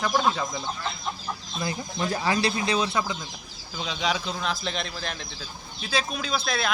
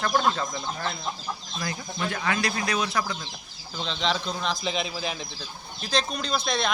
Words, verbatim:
सापडतील का आपल्याला? नाही का? म्हणजे अंडे फिंडेवर सापडत नाही का? हे बघा गार करून असल्या गारीमध्ये अंडे देतात. तिथे एक कोंबडी बसली आहे.